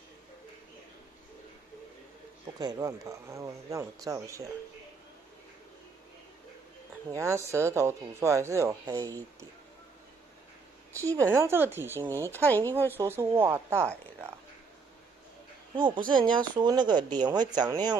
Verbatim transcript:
不可以乱跑，啊、我让我照一下。你看它舌头吐出来是有黑一点，基本上这个体型你一看一定会说是袜带啦。如果不是人家说那个脸会长那样。